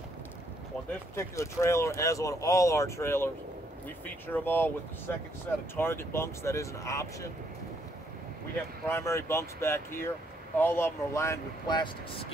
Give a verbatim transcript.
On this particular trailer, as on all our trailers, we feature them all with the second set of target bunks. That is an option. We have the primary bunks back here. All of them are lined with plastic skin.